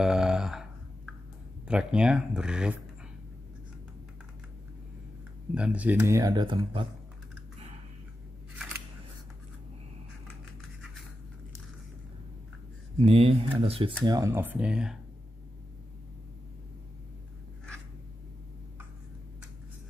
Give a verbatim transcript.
uh, tracknya, dan di sini ada tempat ini ada switchnya on off nya ya.